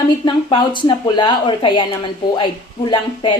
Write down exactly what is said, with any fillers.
Gamit ng pouch na pula or kaya naman po ay pulang pel.